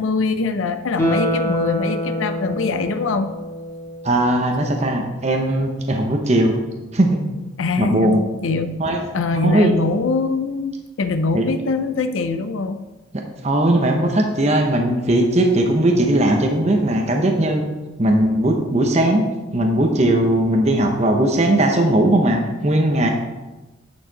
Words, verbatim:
mươi hay là hay là phải dây kép mười, phải dây kép năm rồi mới dạy đúng không? À, nó sao ta, em em không có chiều mà À em buồn. chiều. Thôi Ờ vậy là em thôi ngủ, em đừng ngủ biết thì, tới tới chiều đúng không? dạ, thôi nhưng mà em không có thích chị ơi, mình chị chứ chị cũng biết, chị đi làm chị cũng biết mà, cảm giác như mình buổi buổi sáng mình buổi chiều mình đi học, và buổi sáng đa số ngủ không mà nguyên ngày.